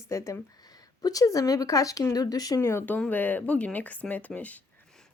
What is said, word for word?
istedim. Bu çizimi birkaç gündür düşünüyordum ve bugüne kısmetmiş.